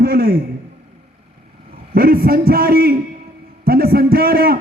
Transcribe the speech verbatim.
പോലെ ഒരു സഞ്ചാരി തന്റെ സഞ്ചാര